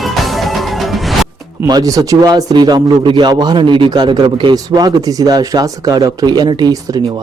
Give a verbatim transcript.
ಮಾಜಿ ಸಚಿವ ಶ್ರೀರಾಮುಲು ಅವರಿಗೆ ಆಹ್ವಾನ ನೀಡಿ ಕಾರ್ಯಕ್ರಮಕ್ಕೆ ಸ್ವಾಗತಿಸಿದ ಶಾಸಕ ಡಾಕ್ಟರ್ ಎನ್ ಟಿ ಶ್ರೀನಿವಾಸ್.